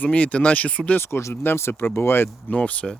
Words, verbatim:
Розумієте, наші суди з кожним днем все пробивають дно все.